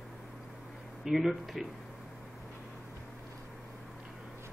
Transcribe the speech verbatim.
Unit three.